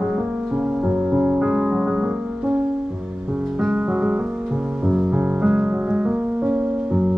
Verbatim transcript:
(no speech)